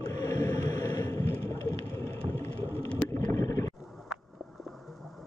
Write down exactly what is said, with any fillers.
(no speech)